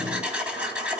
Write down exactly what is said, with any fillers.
(no speech)